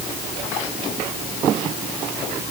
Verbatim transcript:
(no speech)